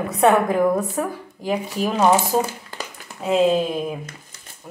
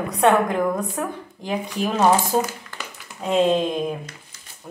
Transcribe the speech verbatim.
com sal grosso e aqui o nosso, é,